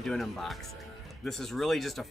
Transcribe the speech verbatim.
do an unboxing. This is really just a